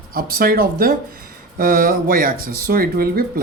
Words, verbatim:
upside of the uh, y axis, so it will be plus.